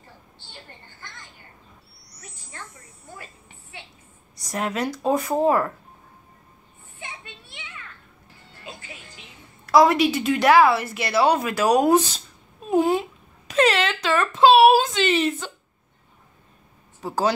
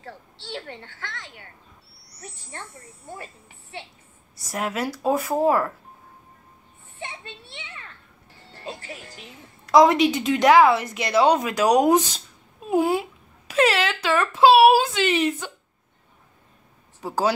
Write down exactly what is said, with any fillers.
Go even higher. Which number is more than six? Seven or four? Seven, yeah. Okay, team. All we need to do now is get over those mm, panther posies. We're going